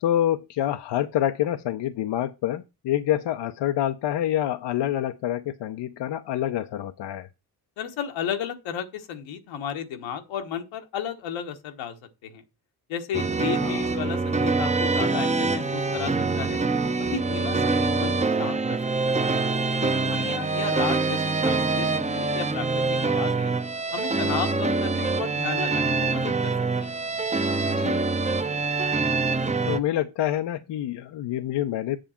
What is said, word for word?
तो क्या हर तरह के ना संगीत दिमाग पर एक जैसा असर डालता है या अलग-अलग तरह के संगीत का ना अलग असर होता है? दरअसल अलग अलग तरह के संगीत हमारे दिमाग और मन पर अलग अलग असर डाल सकते हैं। जैसे तेज बीट्स वाला संगीत आपको ज़्यादा एक्टिव महसूस करा सकता है, वहीं धीमा संगीत मन को शांत कर सकता है। सिम्फनियाँ या राग जैसे शास्त्रीय संगीत या प्राकृतिक आवाज़ भी हमें तनाव कम करने और ध्यान लगाने में मदद कर सकती हैं। तो मुझे लगता है ना कि ये मुझे मैंने